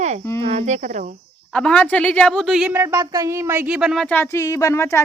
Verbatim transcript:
हाँ, देखत रहूं। अब हाँ चली जाबू दो मिनट बाद कहीं मैगी बनवा चाची, बनवा चाची।